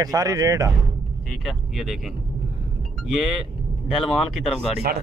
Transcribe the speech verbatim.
सारी रेड है। ठीक है, ये देखें, ये ढलवान की तरफ गाड़ी है।